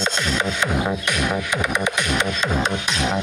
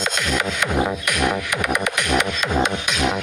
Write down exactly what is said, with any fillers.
(no speech)